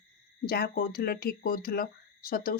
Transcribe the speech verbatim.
ଯାହା କହୁଥିଲ ଠିକ୍ କହୁଥିଲ, ସତ